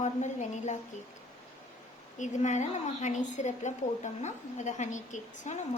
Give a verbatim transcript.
Normal vanilla cake. இது மேலே நம்ம ஹனி சிரப்லாம் போட்டோம்னா அது ஹனி கேக்ஸாக நம்ம